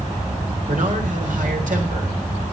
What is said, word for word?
Bernard had a higher temper.